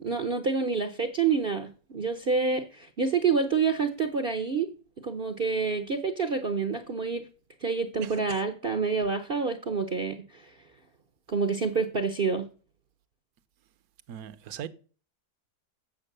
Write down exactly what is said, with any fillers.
No, no tengo ni la fecha ni nada. Yo sé, yo sé que igual tú viajaste por ahí, como que, ¿qué fecha recomiendas? ¿Como ir, que hay temporada alta, media, baja? ¿O es como que, como que siempre es parecido? Eh, o sea,